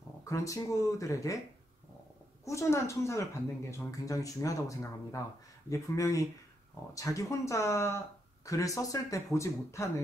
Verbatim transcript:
어, 그런 친구들에게 어, 꾸준한 첨삭을 받는 게 저는 굉장히 중요하다고 생각합니다. 이게 분명히 어, 자기 혼자 글을 썼을 때 보지 못하는